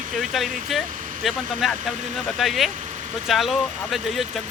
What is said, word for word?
કેવી ચાલી રહી છે તે પણ તમને આજના વિડીયોની અંદર બતાવીએ. તો ચાલો આપણે જઈએ.